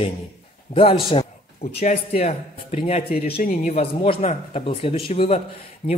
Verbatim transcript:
решений. Дальше. Участие в принятии решений невозможно, это был следующий вывод, невозможно